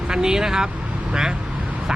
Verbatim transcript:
คันนี้นะครับนะ